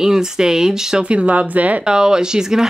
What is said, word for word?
stage. Sophie loves it. So she's gonna